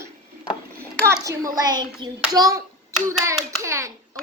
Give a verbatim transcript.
Got you, Malenki. Don't do that again.